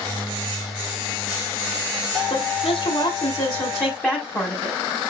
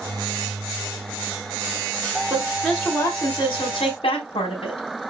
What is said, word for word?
But Mister Watson says he'll take back part of it.